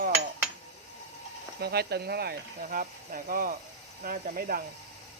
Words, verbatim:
ก็ไม่ค่อยตึงเท่าไหร่นะครับแต่ก็น่าจะไม่ดัง